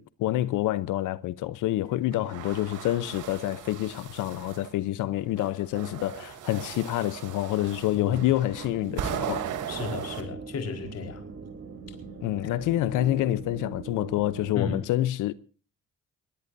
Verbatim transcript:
国内国外你都要来回走，所以也会遇到很多就是真实的在飞机场上，然后在飞机上面遇到一些真实的很奇葩的情况，或者是说有也有很幸运的情况。是的，是的，确实是这样。嗯，那今天很开心跟你分享了这么多，就是我们真实